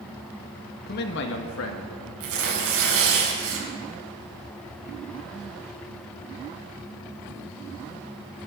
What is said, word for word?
Come in, my young friend.